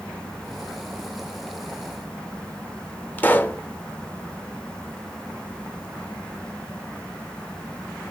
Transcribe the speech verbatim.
(no speech)